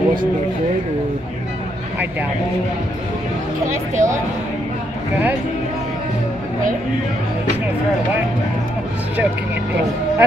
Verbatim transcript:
Wasn't that good, or I doubt it. Can I steal it? Go ahead. Really? I'm just gonna throw it away. I'm just joking.